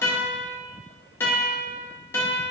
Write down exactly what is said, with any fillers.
(no speech)